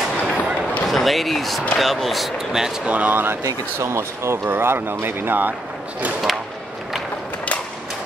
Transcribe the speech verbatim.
The ladies doubles match going on. I think it's almost over. I don't know, maybe not. It's good ball.